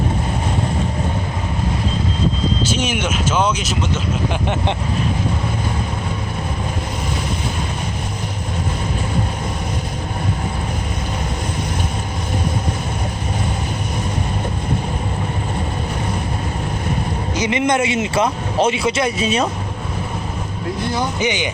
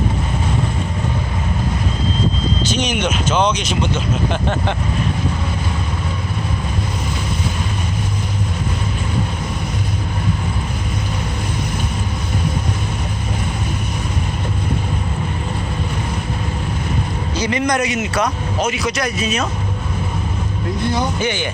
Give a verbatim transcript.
증인들, 저 계신 분들. 이게 몇 마력입니까? 어디 거죠, 엔진이요? 엔진이요? 예, 예.